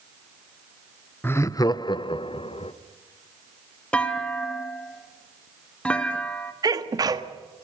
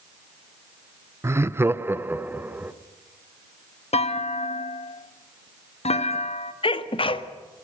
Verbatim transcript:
(no speech)